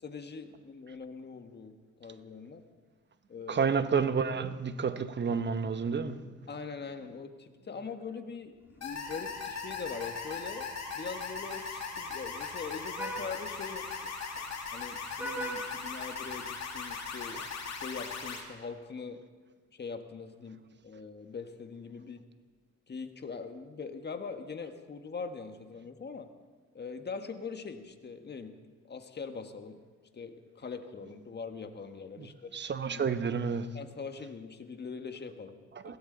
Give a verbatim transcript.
Stratejinin önemli olduğu tarz oyunlar. Ee, Kaynaklarını bayağı dikkatli kullanman lazım değil mi? Aynen aynen o tipte ama böyle bir garip bir şey de var ya şöyle biraz böyle o tipte mesela Age of Empire'da şey hani böyle dünyaya buraya geçtiğiniz işte şey yaptığınız işte halkını şey yaptınız diyeyim e, beslediğin gibi bir geyik çok galiba gene food'u vardı yanlış hatırlamıyorsam ama e, daha çok böyle şey işte ne bileyim asker basalım işte kale kuralım duvar bir yapalım yerler işte. Savaşa giderim evet. Yani savaşa gidelim işte birileriyle şey yapalım.